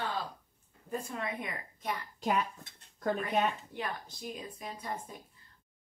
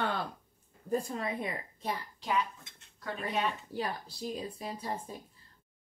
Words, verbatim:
Um, this one right here, Cat. Cat? Curly right Cat? Here. Yeah, she is fantastic.